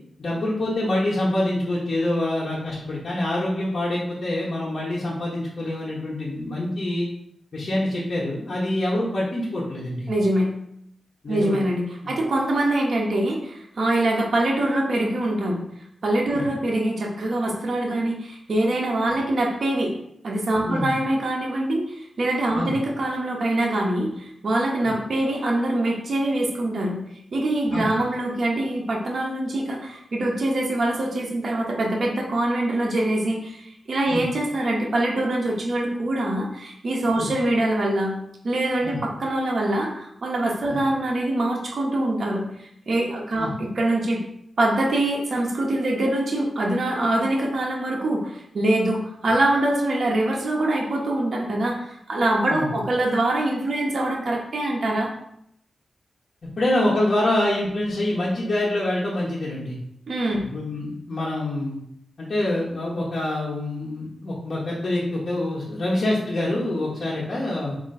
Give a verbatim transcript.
డబ్బులు పోతే మళ్ళీ సంపాదించుకోవచ్చు ఏదో అలా కష్టపడి. కానీ ఆరోగ్యం పాడైపోతే మనం మళ్ళీ సంపాదించుకోలేము అనేటువంటి మంచి విషయాన్ని చెప్పారు. అది ఎవరు పట్టించుకోవట్లేదండి. నిజమే. నిజమే. నిజమేనండి. అయితే కొంతమందేంటంటే ఆహ్, ఇలాగ పల్లెటూరులో పెరిగి ఉంటారు. పల్లెటూరులో పెరిగి చక్కగా వస్త్రాలు గానీ, ఏదైనా వాళ్ళకి నప్పేవి అది హ్మ్. సాంప్రదాయమే కానివ్వండి, లేదంటే ఆ! ఆధునిక కాలంలోకైనా కానీ, వాళ్ళకి నప్పేవి, అందరూ మెచ్చేవి వేసుకుంటారు. ఇక ఈ ఆ! గ్రామంలోకి అంటే ఈ పట్టణాల నుంచి ఇక ఇటొచ్చేసేసి వలసొచ్చేసిన తర్వాత పెద్ద పెద్ద కాన్వెంట్‌లో చేరేసి, ఇలా ఏం హ్మ్. చేస్తున్నారంటే పల్లెటూరు నుంచి వచ్చినోళ్ళు కూడా ఈ హ్మ్. సోషల్ మీడియాల వల్ల, లేదు అంటే హ్మ్. పక్కనోళ్ళ వల్ల వాళ్ళ వస్త్రధారణ అనేది మార్చుకుంటూ ఉంటారు. ఏ క ఆ! ఇక్కడ నుంచి పద్ధతి, సంస్కృతుల దగ్గర నుంచి అధునా ఆధునిక కాలం వరకు లేదు. అలా ఉండాల్సిన ఇలా రివర్స్‌లో కూడా అయిపోతూ ఉంటారు కదా! అలా అవ్వడం అవును. ఒకళ్ళ ద్వారా ఇన్‌ఫ్లూయెన్స్ అవ్వడం కరెక్టే అంటారా? ఎప్పుడైనా ఒకరి ద్వారా ఇన్‌ఫ్లుయెన్స్ అయ్యి మంచి దారిలో వెళ్ళడం మంచిదేనండి. హ్మ్. ఇప్పుడు హ్మ్, మనం అంటే మ ఒక హ్మ్, ఒక పెద్ద వ్యక్తి ఒక రవిశాస్త్రి గారు ఒకసారట